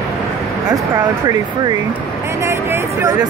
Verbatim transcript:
That's probably pretty free. And they, they still